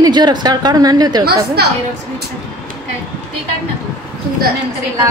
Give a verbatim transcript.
Xerox काढून आणले होते. मस्त झेरॉक्स काय ते काढ ना तू. सुंदर नंतर